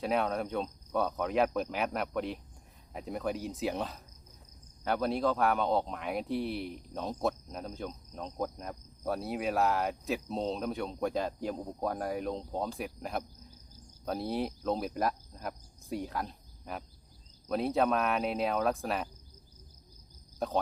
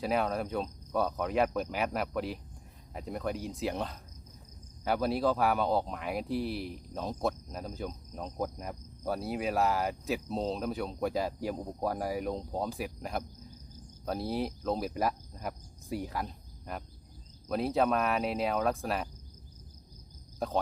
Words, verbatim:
Channel นะท่านผู้ชมก็ขออนุญาตเปิดแมสนะครับพอดีอาจจะไม่ค่อยได้ยินเสียงเนาะครับวันนี้ก็พามาออกหมายกันที่หนองกดนะท่านผู้ชมหนองกดนะครับตอนนี้เวลาเจ็ดโมงท่านผู้ชมกว่าจะเตรียมอุปกรณ์อะไรลงพร้อมเสร็จนะครับตอนนี้ลงเบ็ดไปแล้วนะครับสี่คันนะครับวันนี้จะมาในแนวลักษณะ